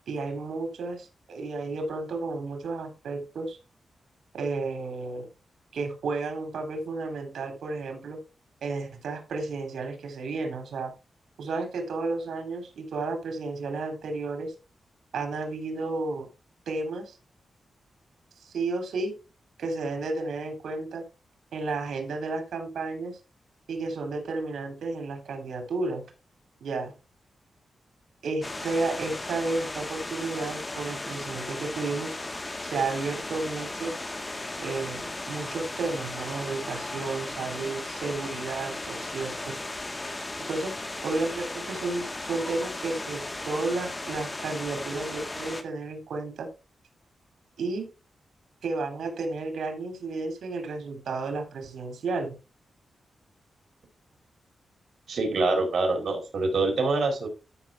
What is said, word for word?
y hay muchas, y hay de pronto como muchos aspectos eh, que juegan un papel fundamental, por ejemplo, en estas presidenciales que se vienen. O sea, tú sabes que todos los años y todas las presidenciales anteriores han habido temas, sí o sí, que se deben de tener en cuenta en las agendas de las campañas y que son determinantes en las candidaturas. Ya, esta, esta de esta oportunidad con el presidente que tuvimos se ha abierto mucho, eh, muchos temas, ¿no? Educación, salud, seguridad, por cierto. Entonces, obviamente son, son temas que, que todas las, las candidaturas deben tener en cuenta y que van a tener gran incidencia en el resultado de las presidenciales. Sí, claro, claro, no, sobre todo el tema de la salud